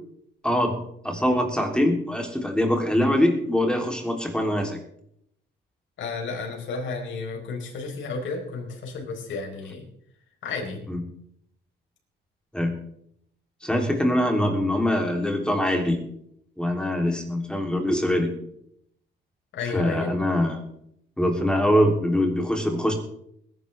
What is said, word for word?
اقعد اصوت ساعتين واشتم في قد ايه بكره اللعبه دي، وبعدين اخش ماتش كمان وانا ساكت. آه لا انا الصراحه يعني ما كنتش فاشل فيها قوي كده، كنت فاشل بس يعني عادي. مم. أيوة. بس انا الفكره ان انا ان إن هما الليفل بتاعهم عالي، وانا لسه أنت فاهم الراجل لسه بادئ. ايوه ايوه. فانا بالظبط، فانا اول بي- بيخش بخش